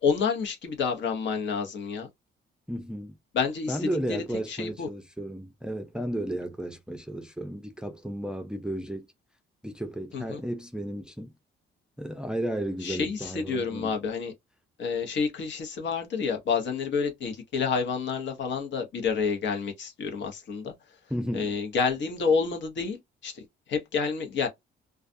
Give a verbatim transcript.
Onlarmış gibi davranman lazım ya. Hı hı. Bence Ben de öyle istedikleri tek yaklaşmaya şey bu. çalışıyorum. Evet, ben de öyle yaklaşmaya çalışıyorum. Bir kaplumbağa, bir böcek, bir köpek, Hı her hı. hepsi benim için e, ayrı ayrı Şey güzellikli hissediyorum hayvanlar. abi, hani e, şey klişesi vardır ya, bazenleri böyle tehlikeli hayvanlarla falan da bir araya gelmek istiyorum aslında. E, geldiğimde olmadı değil, işte hep gelme ya,